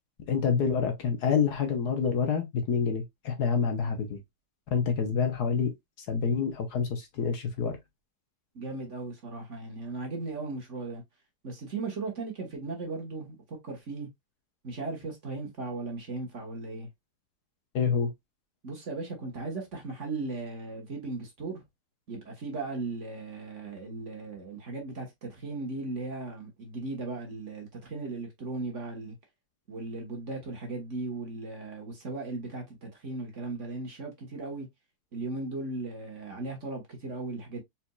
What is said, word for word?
انت هتبيع الورقه بكام؟ اقل حاجه النهارده الورقه ب اتنين جنيه، احنا يا عم هنبيعها بجنيه، فانت كسبان حوالي سبعين او خمسة وستين قرش في الورقه. جامد أوي صراحة، يعني أنا عاجبني أوي المشروع ده. بس في مشروع تاني كان في دماغي برضو بفكر فيه، مش عارف يا اسطى هينفع ولا مش هينفع ولا إيه. ايه هو؟ بص يا باشا، كنت عايز أفتح محل فيبنج ستور، يبقى فيه بقى ال ال الحاجات بتاعة التدخين دي اللي هي الجديدة بقى، ال- التدخين الإلكتروني بقى، ال- والبودات والحاجات دي وال- والسوائل بتاعة التدخين والكلام ده، لأن الشباب كتير أوي اليومين دول آه، عليها طلب كتير أوي الحاجات.